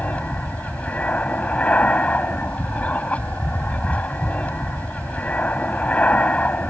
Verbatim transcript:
(no speech)